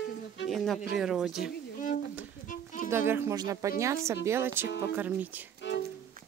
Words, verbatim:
и на природе. Туда вверх можно подняться, белочек покормить.